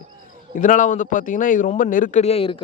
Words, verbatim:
இதனால் வந்து பார்த்திங்கன்னா இது ரொம்ப நெருக்கடியாக இருக்குது.